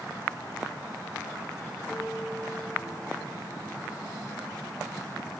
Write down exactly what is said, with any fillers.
(no speech)